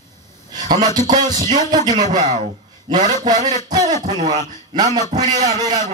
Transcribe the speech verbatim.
amatukosi y'ubugima bwawo nyore kwabire kubukunwa n'amakuri yabera